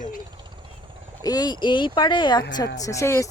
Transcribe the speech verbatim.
এই এই পারে? আচ্ছা আচ্ছা, সেই